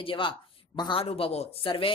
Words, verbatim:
જેવા મહાનુભાવો સર્વે